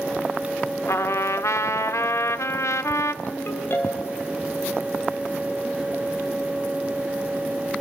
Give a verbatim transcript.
(no speech)